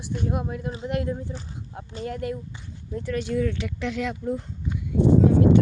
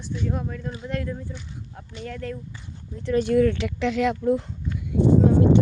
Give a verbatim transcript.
તો જોવા મળી તમને બતાવી દો મિત્રો, આપણે યાદ આવ્યું મિત્રો જેવું ટ્રેક્ટર છે આપણું મિત્રો.